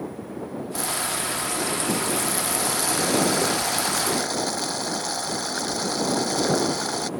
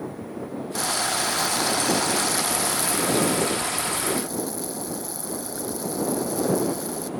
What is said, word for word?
(no speech)